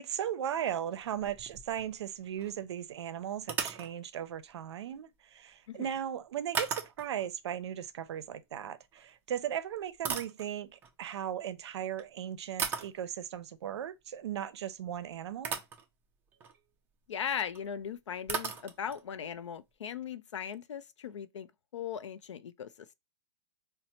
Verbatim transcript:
It's so wild how much scientists' views of these animals have changed over time. Hmm. Now, when they get surprised by new discoveries like that, does it ever make them rethink how entire ancient ecosystems worked, not just one animal? Yeah, you know, new findings about one animal can lead scientists to rethink whole ancient ecosystems.